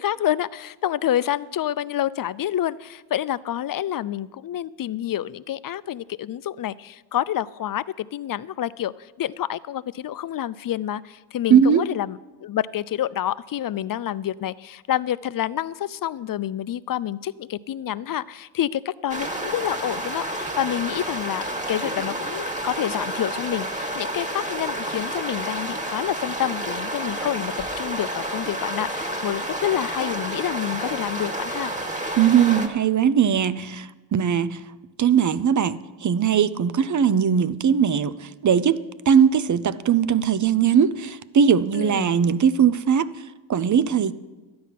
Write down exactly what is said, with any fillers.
khác luôn á. Xong rồi thời gian trôi bao nhiêu lâu chả biết luôn. Vậy nên là có lẽ là mình cũng nên tìm hiểu những cái app hay những cái ứng dụng này, có thể là khóa được cái tin nhắn hoặc là, kiểu, điện thoại cũng có cái chế độ không làm phiền mà, thì mình Ừm cũng có thể hứm. làm bật cái chế độ đó khi mà mình đang làm việc này. Làm việc thật là năng suất xong rồi mình mới đi qua mình check những cái tin nhắn ha. Thì cái cách đó nó cũng rất là ổn luôn đó. Và mình nghĩ rằng là cái việc đó nó cũng có thể giảm thiểu cho mình những cái tác nhân khiến cho mình đang bị khá là phân tâm để khiến cho mình không thể mà tập trung được vào công việc bạn ạ. Một cách rất là hay và mình nghĩ rằng mình có thể làm được bạn ha. Ừm hưm, hay quá nè. Mà trên mạng á bạn, hiện nay cũng có rất là nhiều những cái mẹo để giúp tăng cái sự tập trung trong thời gian ngắn. Ví dụ như là Ừm. những cái phương pháp quản lý thời